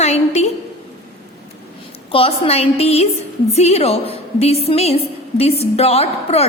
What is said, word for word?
ninety. Cos ninety is zero. This means this dot product